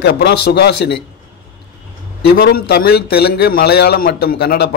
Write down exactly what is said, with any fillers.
அப்புறம் சுகாசினி, இவரும் தமிழ், தெலுங்கு, மலையாளம் மற்றும் கன்னட